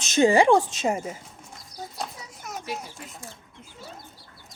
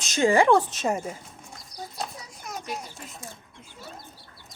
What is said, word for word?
kör, was kör det?